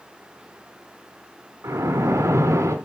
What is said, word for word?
(no speech)